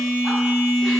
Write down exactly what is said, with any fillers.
(no speech)